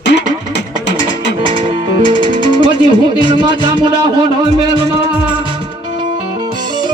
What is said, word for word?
પછી હોટેલમાં ચામુંડા હોટલ મેલમાં